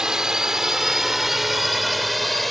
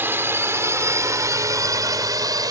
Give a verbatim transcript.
(no speech)